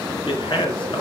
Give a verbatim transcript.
It has